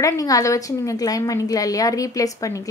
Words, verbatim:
நீங்கள் அதை வச்சு நீங்கள் கிளைம் பண்ணிக்கலாம் இல்லையா, ரீப்ளேஸ் பண்ணிக்கலாம்.